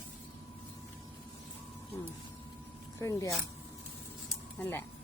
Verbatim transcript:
ครึ่งเดียวนั่นแหละ